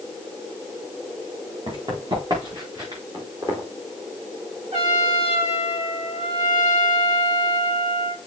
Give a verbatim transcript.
(no speech)